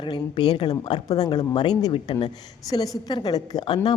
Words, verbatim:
அவர்களின் பெயர்களும் அற்புதங்களும் மறைந்து விட்டன. சில சித்தர்களுக்கு அண்ணா